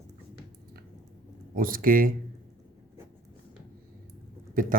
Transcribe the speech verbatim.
उसके पिता